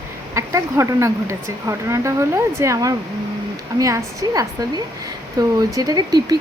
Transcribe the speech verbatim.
একটা ঘটনা ঘটেছে। ঘটনাটা হলো যে আমার আমি আসছি রাস্তা দিয়ে, তো যেটাকে টিপিক্যাল